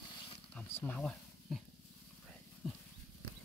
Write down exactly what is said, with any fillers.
Làm máu à.